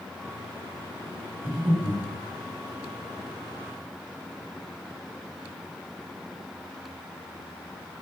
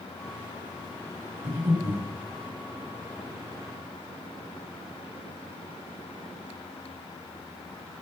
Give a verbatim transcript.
(no speech)